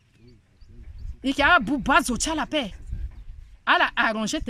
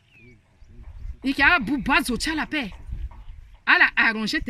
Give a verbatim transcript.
Il y a Bouba Zotia la paix. Elle a arrangé